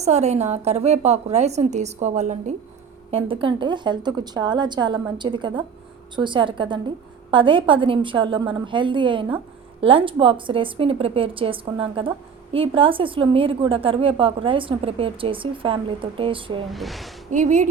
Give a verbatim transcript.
ఒకసారైనా కరివేపాకు రైస్ని తీసుకోవాలండి, ఎందుకంటే హెల్త్కు చాలా చాలా మంచిది కదా. చూశారు కదండి, పదే పది నిమిషాల్లో మనం హెల్తీ అయిన లంచ్ బాక్స్ రెసిపీని ప్రిపేర్ చేసుకున్నాం కదా. ఈ ప్రాసెస్లో మీరు కూడా కరివేపాకు రైస్ని ప్రిపేర్ చేసి ఫ్యామిలీతో టేస్ట్ చేయండి. ఈ వీడియో